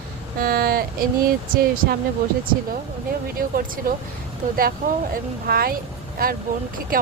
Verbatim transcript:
ইনি হচ্ছে সামনে বসেছিল, উনিও ভিডিও করছিল। তো দেখো ভাই আর বোনকে